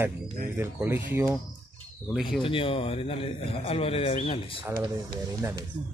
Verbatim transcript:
Desde el colegio, el colegio Antonio Arenales, Álvarez de Arenales. Álvarez de Arenales.